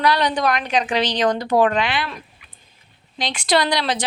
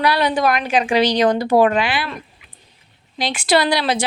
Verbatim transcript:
நாள் வந்து வாண்டு கறக்கிற வீடியோ வந்து போடுறேன். நெக்ஸ்ட் வந்து நம்ம